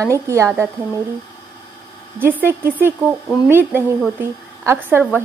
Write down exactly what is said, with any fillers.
आने की आदत है मेरी, जिससे किसी को उम्मीद नहीं होती, अक्सर वही